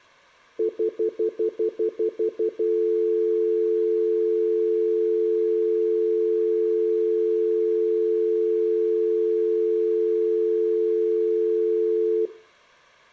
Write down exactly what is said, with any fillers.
(no speech)